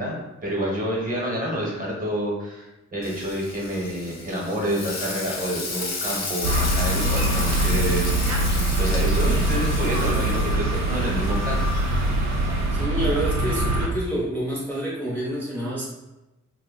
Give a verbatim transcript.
Pero igual yo el día de mañana no descarto el hecho de que me enamore de otra carrera o de otro campo académico. Entonces, pues ahí yo estoy descubriendo, me imagino que tú estás como en el mismo plan. Sí, la verdad es que eso creo que es lo, lo más padre, como bien mencionabas.